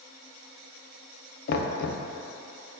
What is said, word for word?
(no speech)